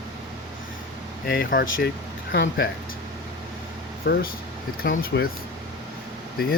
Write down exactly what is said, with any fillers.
a heart-shaped compact. First, it comes with the